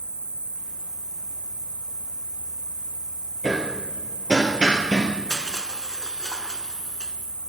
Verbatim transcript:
(no speech)